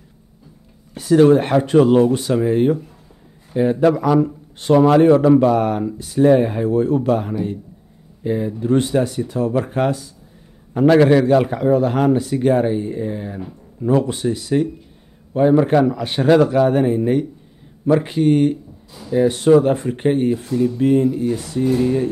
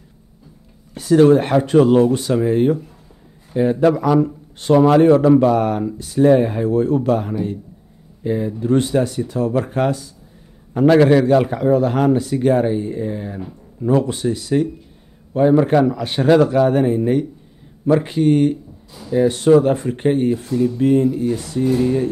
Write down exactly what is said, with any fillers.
sida wada xaajood loogu sameeyo ee dabcan Soomaaliya oo dhan baan isleeyahay way u baahnayd ee duruustaasi tababarkaas annaga reer gaalkacyood ahaana si gaaray ee noo qusaysay way markaan casharada qaadanaynay markii South Africa iyo Philippines iyo Syria